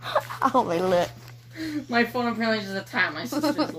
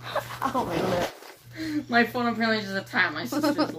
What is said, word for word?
Oh, my lip. My phone apparently just attacked my sister's